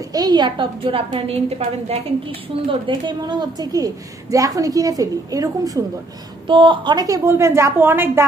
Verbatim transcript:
এই ইয়ার টপ জোড়া আপনারা নিয়ে নিতে পারবেন। দেখেন কি সুন্দর, দেখেই মনে হচ্ছে কি যে এখনই কিনে ফেলি, এরকম সুন্দর। তো অনেকেই বলবেন যে আপু অনেক দাম।